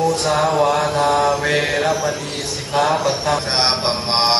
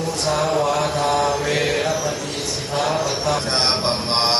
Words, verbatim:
มุสาวาทาเวรมณีสิกขาปะทังปะมา